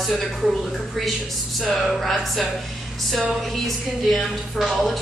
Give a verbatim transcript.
So they're cruel and capricious. So, right? So, so he's condemned for all eternity.